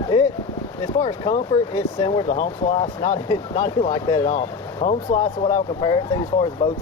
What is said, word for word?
It, as far as comfort, it's similar to the Home Slice. Not, not like that at all. Home Slice is what I would compare it to as far as boats